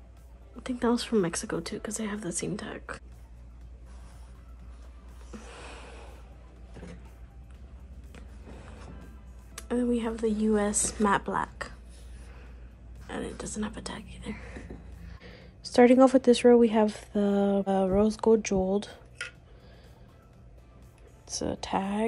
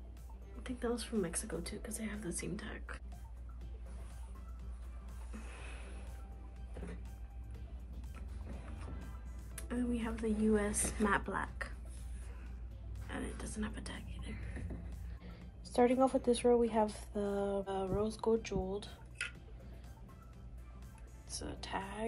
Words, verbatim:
I think that was from Mexico too, because they have the same tag. And then we have the U S matte black, and it doesn't have a tag either. Starting off with this row, we have the uh, rose gold jeweled. It's a tag.